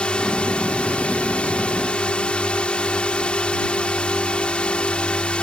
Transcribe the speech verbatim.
(no speech)